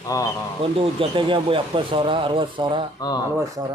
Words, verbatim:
ಒಂದು ಜೊತೆಗೆ ಎಪ್ಪತ್ತು ಸಾವಿರ ಅರವತ್ತು ಸಾವಿರ ನಲ್ವತ್ತು ಸಾವಿರ